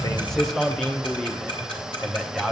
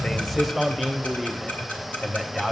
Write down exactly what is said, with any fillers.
They insist on being believed in, and that God